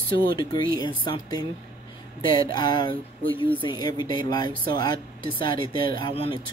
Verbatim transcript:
to a degree in something that I will use in everyday life. So I decided that I wanted to